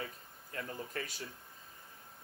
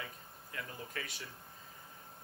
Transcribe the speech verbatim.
and the location